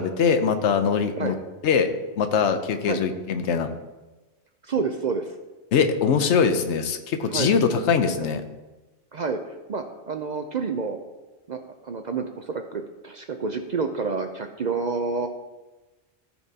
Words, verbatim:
食べて、また乗り、乗っはい。て、また休憩はい。所行ってみたいな。そうです、そうです。え、面白いですね。す結構自由はい。度高いんですね。はい。まあ、あの、距離も、な、あの、多分おそらく、確かごじゅっキロからひゃっキロ